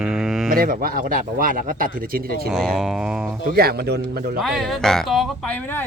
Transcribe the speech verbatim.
ไม่ได้แบบว่าเอากระดาษมาวาดแล้วก็ตัดทีละชิ้นทีละชิ้นเลยทุกอย่างมันโดนมันโดนล็อกไปเลยต่อก็ไปไม่ได้